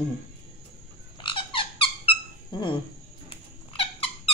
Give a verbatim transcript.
Mm. Mm.